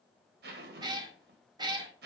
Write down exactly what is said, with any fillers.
(no speech)